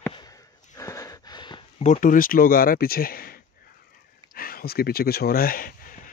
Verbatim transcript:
बहुत टूरिस्ट लोग आ रहा है पीछे, उसके पीछे कुछ हो रहा है।